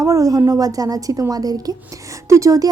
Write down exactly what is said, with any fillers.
আবারও ধন্যবাদ জানাচ্ছি তোমাদেরকে। তো যদি